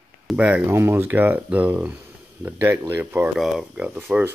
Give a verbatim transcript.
Back, almost got the the deck lid part off. Got the first